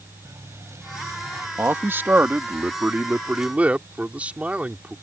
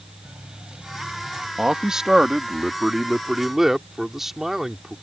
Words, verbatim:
Off he started, lipperty-lipperty-lip, for the Smiling